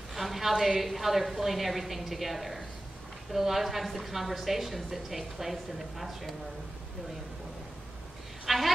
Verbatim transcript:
um, how they how they're pulling everything together. But a lot of times the conversations that take place in the classroom are really important. I had